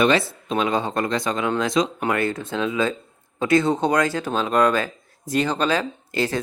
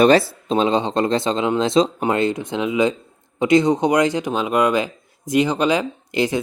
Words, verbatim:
তো গাইজ তোমালোকক সকলোকে স্বাগতম জনাইছোঁ আমাৰ ইউটিউব চেনেললৈ। অতি সুখবৰ আহিছে তোমালোকৰ বাবে যিসকলে এইচ এছ